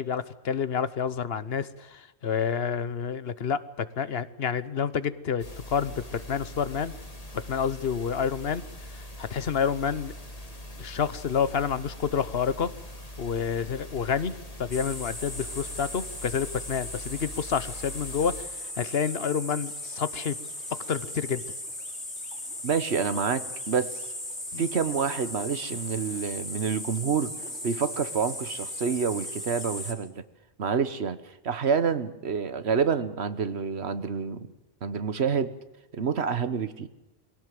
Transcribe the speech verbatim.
بيعرف يتكلم، يعرف يهزر مع الناس. آه، لكن لا باتمان يعني يعني لو انت جيت تقارن بين باتمان وسوبرمان، باتمان قصدي وايرون مان، هتحس ان ايرون مان الشخص اللي هو فعلا ما عندوش قدره خارقه و- وغني، فبيعمل معدات بالفلوس بتاعته، وكذلك باتمان. بس تيجي تبص على الشخصيات من جوه هتلاقي ان ايرون مان سطحي اكتر بكتير جدا. ماشي انا معاك، بس في كام واحد معلش من ال- من الجمهور بيفكر في عمق الشخصية والكتابة والهبل ده. معلش يعني احيانا آه، غالبا عند ال عند ال عند المشاهد المتعة اهم بكتير.